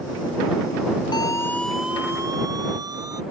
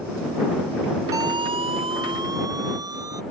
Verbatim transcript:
(no speech)